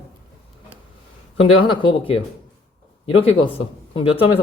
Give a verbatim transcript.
그럼 내가 하나 그어볼게요. 이렇게 그었어. 그럼 몇 점에서